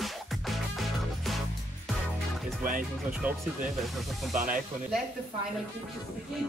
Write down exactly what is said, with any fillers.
Jetzt weiß ich, muss noch Stopp sein, weil es noch von da nicht. Let the final pictures begin.